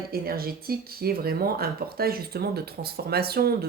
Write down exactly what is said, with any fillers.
énergétique qui est vraiment un portail justement de transformation, de